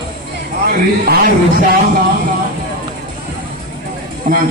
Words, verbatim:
R Risa